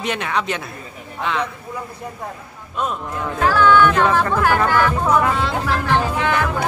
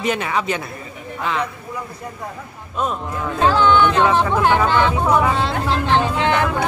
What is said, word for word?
Bian ya, Abian ya. Ah. Oh, menjelaskan tentang apa itu, Kak?